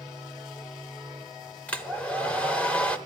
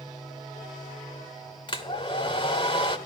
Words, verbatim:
(no speech)